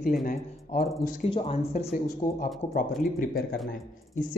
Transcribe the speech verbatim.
लेना है और उसके जो आंसर्स है उसको आपको प्रॉपरली प्रिपेयर करना है। इससे